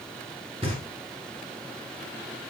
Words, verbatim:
(no speech)